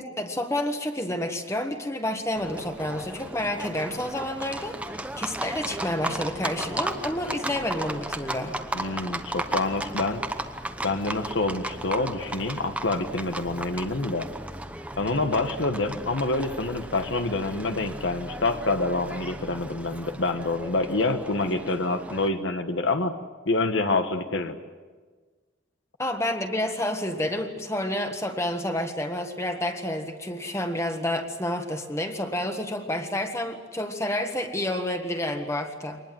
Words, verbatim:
Evet, Sopranos'u çok izlemek istiyorum. Bir türlü başlayamadım Sopranos'u. Çok merak ediyorum. Son zamanlarda kesitleri de çıkmaya başladı karşıma ama izleyemedim onu bir türlü. Hmm, Sopranos ben, bende nasıl olmuştu o düşüneyim. Asla bitirmedim onu eminim de. Ben ona başladım ama böyle sanırım saçma bir dönemime denk gelmişti. Asla devamını getiremedim ben de, ben de onu. Bak iyi aklıma getirdin aslında o izlenebilir ama bir önce House'u bitiririm. Aa, ben de biraz House izlerim. Sonra Sopranos'a başlarım. House biraz daha çerezlik çünkü şu an biraz da sınav haftasındayım. Sopranos'a çok başlarsam, çok sararsa iyi olmayabilir yani bu hafta.